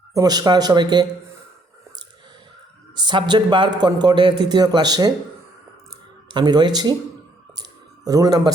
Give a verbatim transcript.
নমস্কার সবাইকে। Subject verb কনকর্ডের তৃতীয় ক্লাসে আমি রয়েছি। Rule number